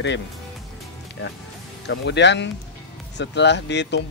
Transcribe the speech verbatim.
kirim ya. Kemudian setelah ditumpuk